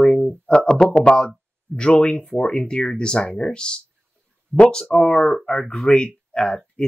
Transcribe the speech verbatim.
doing a, a book about drawing for interior designers. Books are, are great at